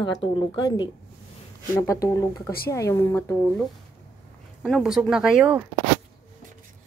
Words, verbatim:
Nakatulog ka, hindi napatulog ka kasi ayaw mong matulog. Ano, busog na kayo?